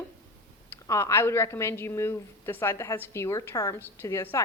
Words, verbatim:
uh, I would recommend you move the side that has fewer terms to the other side.